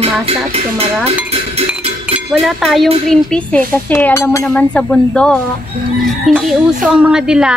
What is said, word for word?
masa at sumarap. Wala tayong green peas eh, kasi alam mo naman sa bundok, hindi uso ang mga dilaw.